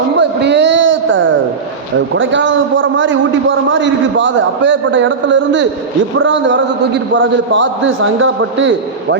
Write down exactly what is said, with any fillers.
ரொம்ப இப்படியே த கொடைக்கானல் போகிற மாதிரி ஊட்டி போகிற மாதிரி இருக்குது பாதை. அப்பேற்பட்ட இடத்துல இருந்து இப்படிதான் அந்த விறகு தூக்கிட்டு போகிறான்னு சொல்லி பார்த்து சங்கடப்பட்டு